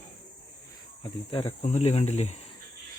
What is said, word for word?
അധികം തിരക്കൊന്നുമില്ല, കണ്ടില്ലേ?